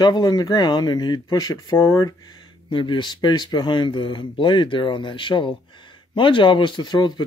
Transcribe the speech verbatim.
shovel in the ground and he'd push it forward, and there'd be a space behind the blade there on that shovel. My job was to throw the